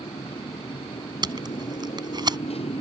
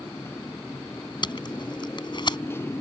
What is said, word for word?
(no speech)